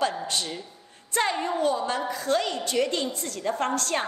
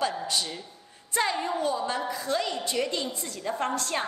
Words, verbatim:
本质，在于我们可以决定自己的方向，